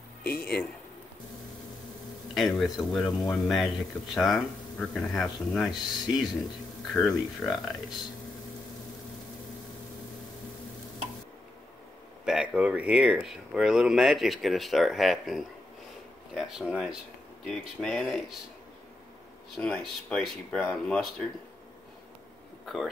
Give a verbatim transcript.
eating. And with a little more magic of time, we're going to have some nice seasoned curly fries. Back over here is where a little magic's going to start happening. Got some nice Duke's mayonnaise, some nice spicy brown mustard, of course